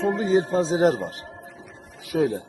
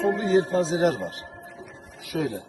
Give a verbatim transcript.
Yelpazeler var. Şöyle.